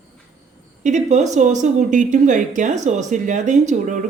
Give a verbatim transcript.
ഇതിപ്പോൾ സോസ് കൂട്ടിയിട്ടും കഴിക്കാം, സോസ് ഇല്ലാതെയും ചൂടോട്